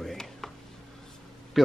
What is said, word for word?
way.